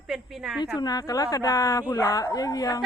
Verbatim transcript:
เป็นปีนามิถุนากรกฎาพุ่นละยายเวียง